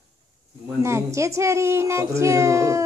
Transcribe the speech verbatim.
नाच्य छोरी नाच्य।